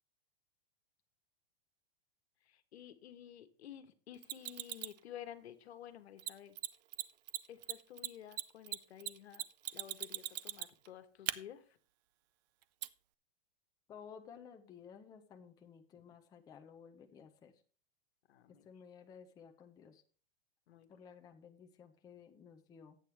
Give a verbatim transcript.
Y, y, y, y si te hubieran dicho, bueno, Marisabel, esta es tu vida con esta hija, ¿la volverías a tomar todas tus vidas? Todas las vidas hasta el infinito y más allá lo volvería a hacer. Ah, muy Estoy bien, muy agradecida con Dios muy por bien. la gran bendición que nos dio